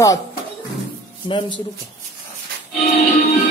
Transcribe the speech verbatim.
Ma'am शुरू कर।